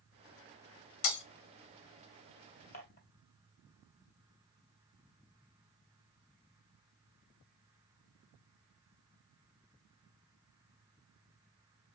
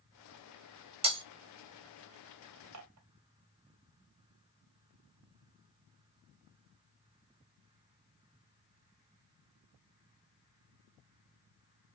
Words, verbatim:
(no speech)